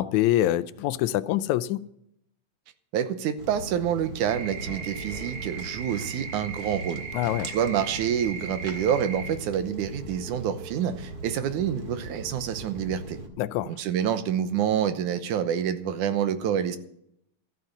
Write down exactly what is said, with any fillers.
heu, tu penses que ça compte ça aussi? Bah écoute, c'est pas seulement le calme, l'activité physique joue aussi un grand rôle. Ah ouais. Tu vois, marcher ou grimper dehors, et ben en fait, ça va libérer des endorphines et ça va donner une vraie sensation de liberté. D'accord. Donc ce mélange de mouvement et de nature, eh ben, il aide vraiment le corps et l'esprit.